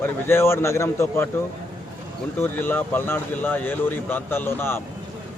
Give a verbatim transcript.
మరి విజయవాడ నగరంతో పాటు గుంటూరు జిల్లా, పల్నాడు జిల్లా, ఏలూరు ప్రాంతాల్లోన